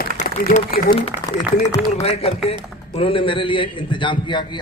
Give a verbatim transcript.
कि जो कि हम इतनी दूर रह करके उन्होंने मेरे लिए इंतजाम किया कि